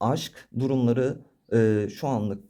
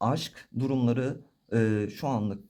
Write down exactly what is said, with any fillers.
aşk durumları e, şu anlık